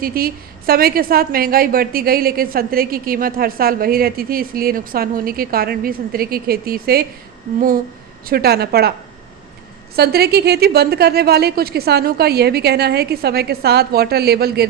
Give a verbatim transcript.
थी। समय के साथ महंगाई बढ़ती गई, लेकिन संतरे की कीमत हर साल वही रहती थी, इसलिए नुकसान होने के कारण भी संतरे की खेती से मुंह छुटाना पड़ा। संतरे की खेती बंद करने वाले कुछ किसानों का यह भी कहना है कि समय के साथ वाटर लेवल गिर